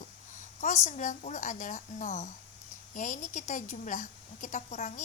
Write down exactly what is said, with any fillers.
Cos sembilan puluh adalah nol. Ya, ini kita jumlah, kita kurangi